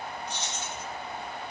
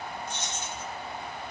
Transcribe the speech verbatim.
(no speech)